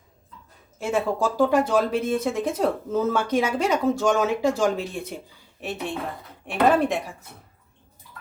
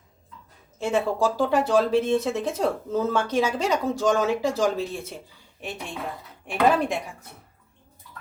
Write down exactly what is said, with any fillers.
এই দেখো কতটা জল বেরিয়েছে, দেখেছো? নুন মাখিয়ে রাখবে, এরকম জল অনেকটা জল বেরিয়েছে। এই যে এইবার এইবার আমি দেখাচ্ছি।